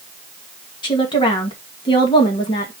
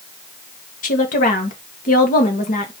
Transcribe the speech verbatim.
She looked around. The old woman was not